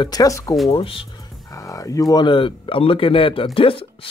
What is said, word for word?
The test scores, uh, you want to, I'm looking at uh, this